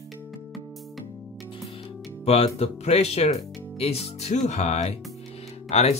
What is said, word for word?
but the pressure is too high and it's